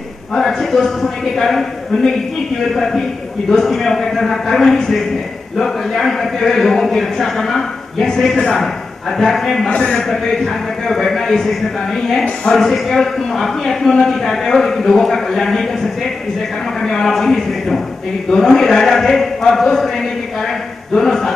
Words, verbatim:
और अच्छे दोस्त होने के कारण उनमें इतनी तीव्रता थी कि दोस्ती में वो कहता था कर्म ही श्रेष्ठ है, लोक कल्याण करते हुए लोगों की रक्षा करना यह श्रेष्ठता है। अध्यात्म में मंत्र जप करते हुए ध्यान करते हुए बैठना ये श्रेष्ठता नहीं है, और इसे केवल तुम अपनी आत्मोन्नति चाहते हो लेकिन लोगों का कल्याण नहीं कर सकते, इसलिए कर्म करने वाला वही श्रेष्ठ हो। लेकिन दोनों ही राजा थे और दोस्त रहने के कारण दोनों